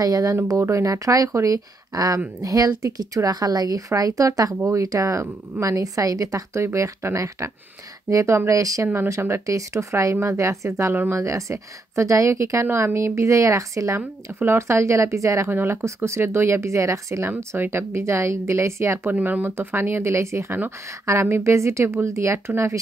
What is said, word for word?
ইয়া জানো বড় না ট্রাই করি হেলদি কিছু রাখা লাগি ফ্রাই তো আর থাকবো এটা মানে সাইডে থাকতেই একটা না একটা যেহেতু আমরা এশিয়ান মানুষ আমরা টেস্টও ফ্রাইয়ের মাঝে আছে জালোর মাঝে আছে তো যাই হোক কেন আমি ভিজাইয়া রাখছিলাম ফুলাওয়ার চাল জেলা ভিজাই রাখুন ওলা কুচকুচরে দইয়া ভিজাই রাখছিলাম সো এটা ভিজাই দিলাইছি আর পরিমাণ মতো পানিও দিলাইছি এখানেও আর আমি ভেজিটেবল দিয়া টুনা